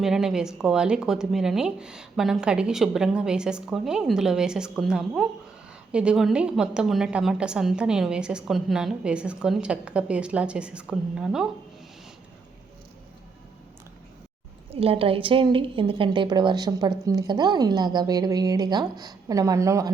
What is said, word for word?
కొత్తిమీరని వేసుకోవాలి. కొత్తిమీరని మనం కడిగి శుభ్రంగా వేసేసుకొని ఇందులో వేసేసుకుందాము. ఇదిగోండి మొత్తం ఉన్న టమాటాస్ అంతా నేను వేసేసుకుంటున్నాను. వేసేసుకొని చక్కగా పేస్ట్లా చేసేసుకుంటున్నాను. ఇలా ట్రై చేయండి, ఎందుకంటే ఇప్పుడు వర్షం పడుతుంది కదా, ఇలాగా వేడి వేడిగా మనం అన్నం